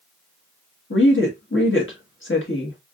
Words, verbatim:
"Read it, read it," said he.